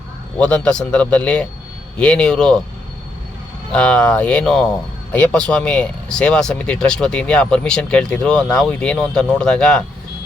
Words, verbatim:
ಹೋದಂಥ ಸಂದರ್ಭದಲ್ಲಿ ಏನು ಇವರು ಏನು ಅಯ್ಯಪ್ಪ ಸ್ವಾಮಿ ಸೇವಾ ಸಮಿತಿ ಟ್ರಸ್ಟ್ ವತಿಯಿಂದ ಪರ್ಮಿಷನ್ ಕೇಳ್ತಿದ್ರು. ನಾವು ಇದೇನು ಅಂತ ನೋಡಿದಾಗ